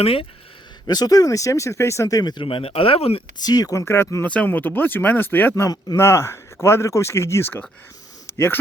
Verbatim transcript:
Вони висотою вони сімдесят п'ять сантиметрів у мене, але вони, ці конкретно на цьому мотоблоці у мене стоять на, на квадриковських дисках. Якщо